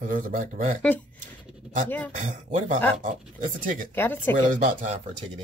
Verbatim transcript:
Those are back to back. I, yeah. What if I, uh, I, I? It's a ticket. Got a ticket. Well, it was about time for a ticket.